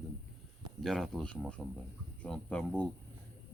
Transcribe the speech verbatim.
жаратылышым ошондой. Ошондуктан бул